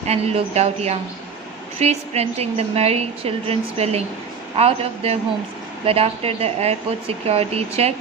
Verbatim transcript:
and looked out young. Trees sprinting, the merry children spilling out of their homes. But after the airport security check,